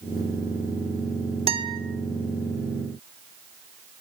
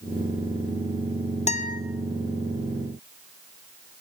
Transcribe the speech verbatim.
(no speech)